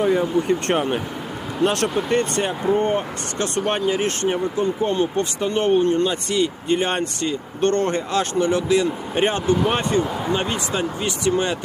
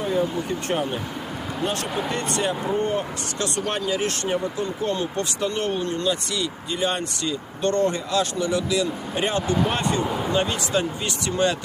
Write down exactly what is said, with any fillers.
Бухівчани. Наша петиція про скасування рішення виконкому по встановленню на цій ділянці дороги Аш нуль один ряду мафів на відстань двісті метрів.